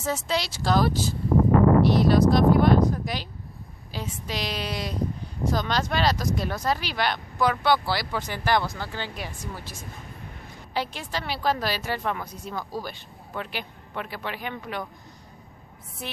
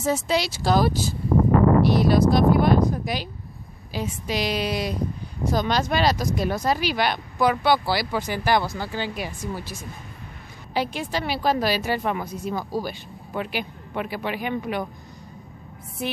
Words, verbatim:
Stagecoach y los Coffee Balls, ok, este, son más baratos que los arriba, por poco, eh, por centavos, no crean que así muchísimo. Aquí es también cuando entra el famosísimo Uber. ¿Por qué? Porque, por ejemplo, si